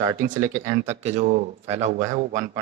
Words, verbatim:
starting से लेके and तक के जो फैला हुआ है वो वन